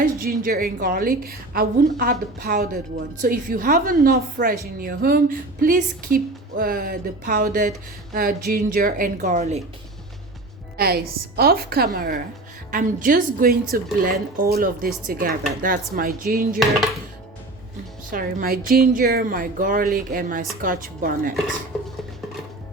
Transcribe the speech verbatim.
ginger and garlic. I wouldn't add the powdered one. So if you have enough fresh in your home, please keep uh, the powdered uh, ginger and garlic. Guys, off camera, I'm just going to blend all of this together. That's my ginger, sorry, my ginger, my garlic, and my Scotch bonnet.